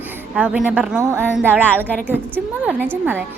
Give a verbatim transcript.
അപ്പോൾ പിന്നെ പറഞ്ഞു എന്താ അവിടെ ആൾക്കാരൊക്കെ ചുമ്മാ പറഞ്ഞാൽ ചുമ്മാതെ